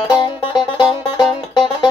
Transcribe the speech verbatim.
(no speech)